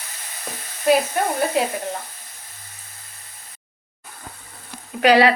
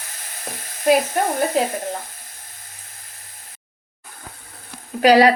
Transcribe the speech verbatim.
பேஸ்ட்டை உள்ளே சேர்த்துக்கலாம். இப்போ எல்லாத்தையும்